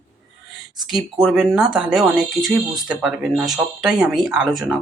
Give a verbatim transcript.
skip করবেন না, তাহলে অনেক কিছুই বুঝতে পারবেন না, সবটাই আমি আলোচনা